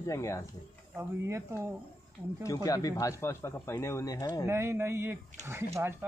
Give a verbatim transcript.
जाएंगे यहाँ से? अब ये तो उनके, क्योंकि अभी भाजपा का पहने उन्हें हैं। नहीं नहीं, ये भाजपा